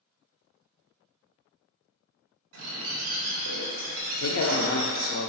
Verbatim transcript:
Take care of my mouth, so